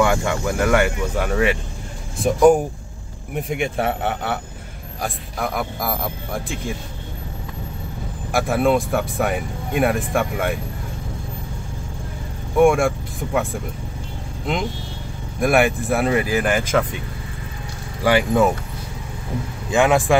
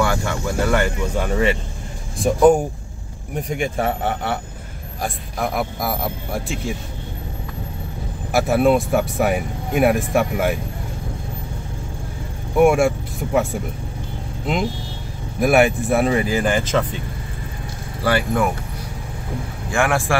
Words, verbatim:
water when the light was on red. So oh, me forget a a a a, a, a, a, a ticket at a no stop sign in at the stoplight. Oh, that's possible. Hmm? The light is on red in the traffic. Like no. You understand?